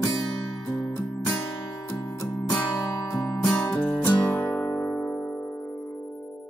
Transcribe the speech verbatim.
(no speech)